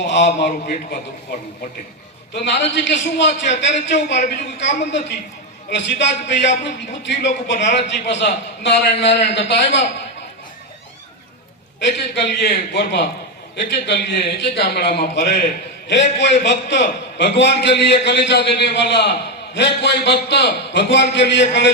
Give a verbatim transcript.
આ મારું પેટમાં દુખવાનું મટે. તો નારદજી કે શું વાત છે, અત્યારે કેવું મારે બીજું કોઈ કામ જ નથી. એટલે સીધા જ ભાઈ આપણું પૃથ્વી લોક ઉપર નારદજી પાછા નારાયણ નારાયણ કરતા આવ્યા. એક એક ગલીએ ગોરબા, એક એક ગલીએ એક એક ગામડામાં ફરે. હે કોઈ ભક્ત ભગવાન કે लिए कलेजा देने वाला, है कोई भक्त भगवान के लिए कलेजा